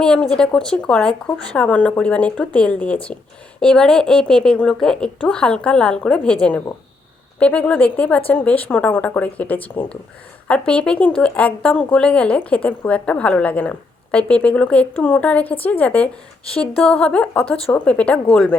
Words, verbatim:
আমি যেটা করছি কড়াই খুব সামান্য পরিমাণে একটু তেল দিয়েছি। এবারে এই পেঁপেগুলোকে একটু হালকা লাল করে ভেজে নেব। পেঁপেগুলো দেখতেই পাচ্ছেন বেশ মোটা মোটা করে কেটেছি কিন্তু, আর পেঁপে কিন্তু একদম গলে গেলে খেতে খুব একটা ভালো লাগে না, তাই পেঁপেগুলোকে একটু মোটা রেখেছি যাতে সিদ্ধ হবে অথচ পেঁপেটা গলবে।